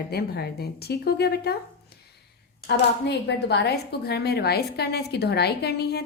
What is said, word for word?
दें, भर दें। ठीक हो गया बेटा। अब आपने एक बार दोबारा इसको घर में रिवाइज करना है, इसकी दोहराई करनी है।